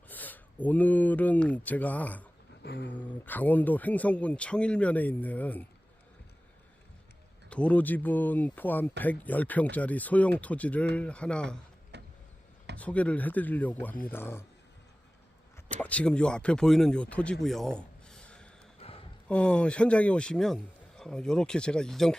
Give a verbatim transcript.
오늘은 제가 음, 강원도 횡성군 청일면에 있는 도로지분 포함 백십 평짜리 소형 토지를 하나 소개를 해 드리려고 합니다. 지금 요 앞에 보이는 요 토지고요. 어, 현장에 오시면 어, 요렇게 제가 이정표